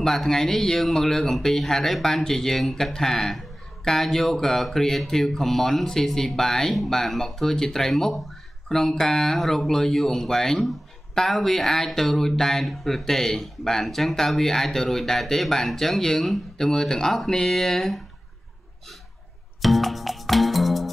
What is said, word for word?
Bà thằng ngày này dương một lượng pi hạt đấy ban chỉ dương cắt thả ca yoga Creative Commons xê xê bảy bản một thưa chỉ trai mốc trong ca rốt lôi dùng vánh ta vi ai từ rồi đại rồi tệ bản chẳng ta vi ai từ rồi đại tế bản chẳng dương từ mưa từng óc nè